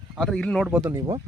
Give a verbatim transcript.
ಆದರೆ ಇಲ್ಲಿ ನೋಡ್ಬೋದು ನೀವು